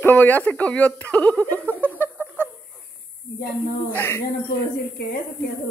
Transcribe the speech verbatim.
Como ya se comió todo. Ya no, ya no puedo decir que eso, que ya se